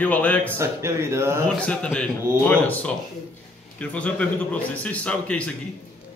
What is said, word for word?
Aqui o Alex, aqui é o Irã. Monte Sertanejo. Boa. Olha só, queria fazer uma pergunta para vocês. Vocês sabem o que é isso aqui?